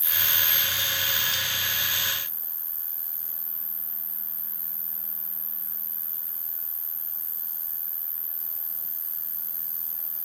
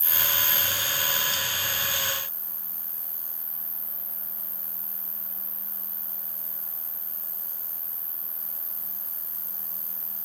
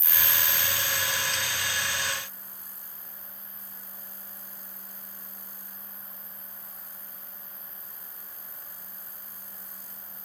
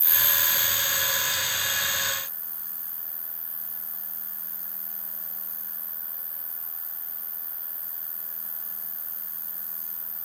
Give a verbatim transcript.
(no speech)